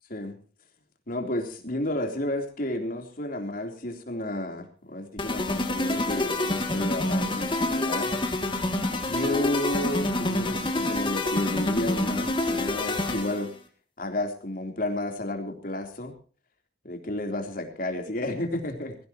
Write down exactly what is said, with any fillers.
Sí. No, pues viéndolo así, la verdad es que no suena mal, sí es una, así que una canción que suena bastante similar. Yo mm, lo que diría más es que igual hagas como un plan más a largo plazo de qué les vas a sacar y así.